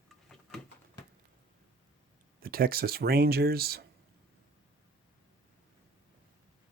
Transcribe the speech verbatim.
the Texas Rangers,